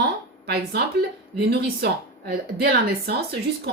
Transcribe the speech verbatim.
Par exemple, les nourrissons, euh, dès la naissance jusqu'au